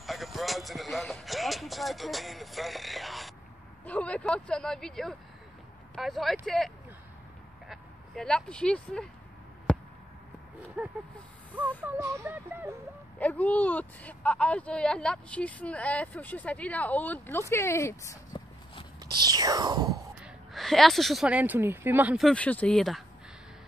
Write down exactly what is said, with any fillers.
So, willkommen zu einem neuen Video. Also heute der Lattenschießen. Ja gut, also ja, Lattenschießen, äh, fünf Schüsse hat jeder und los geht's. Erster Schuss von Anthony. Wir machen fünf Schüsse jeder.